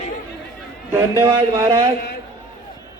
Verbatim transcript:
धन्यवाद महाराज।